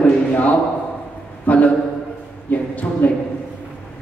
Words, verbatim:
người nhỏ và lực dành thông lệ